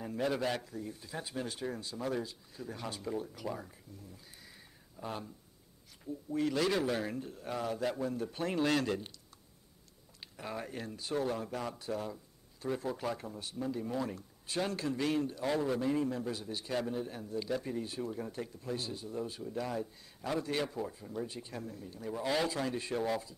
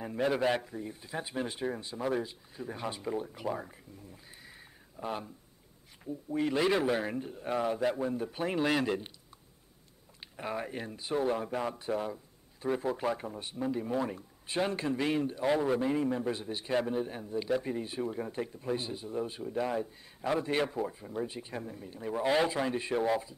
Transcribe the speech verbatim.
and medevac the defense minister and some others to the mm-hmm. hospital at Clark. Mm-hmm. Um, we later learned uh, that when the plane landed uh, in Seoul on about uh, three or four o'clock on this Monday morning, Chun convened all the remaining members of his cabinet and the deputies who were going to take the places mm-hmm. of those who had died out at the airport for an emergency cabinet meeting. They were all trying to show off the